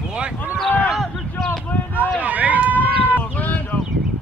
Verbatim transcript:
Boy. On the back. Good job, Landon. Good job,